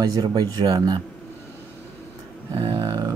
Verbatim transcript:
Азербайджана.